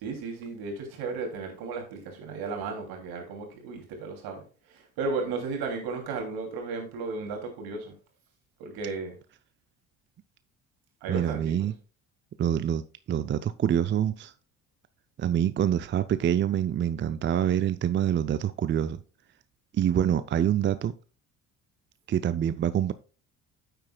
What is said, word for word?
Sí, sí, sí. De hecho es chévere tener como la explicación ahí a la mano para quedar como que, uy, este lo sabe. Pero bueno, no sé si también conozcas algún otro ejemplo de un dato curioso, porque hay Mira, a bastanticos. mí los, los- los datos curiosos, a mí cuando estaba pequeño me, me encantaba ver el tema de los datos curiosos. Y bueno, hay un dato que también va,